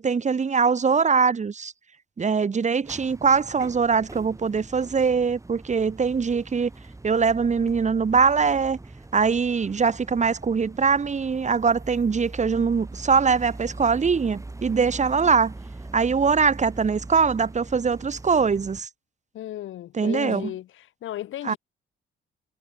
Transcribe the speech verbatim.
tenho que alinhar os horários, eh, direitinho, quais são os horários que eu vou poder fazer, porque tem dia que eu levo a minha menina no balé, aí já fica mais corrido para mim. Agora tem dia que eu já não, só levo ela para escolinha e deixo ela lá. Aí o horário que ela tá na escola dá para eu fazer outras coisas, Hum, entendeu? entendi. Não, entendi.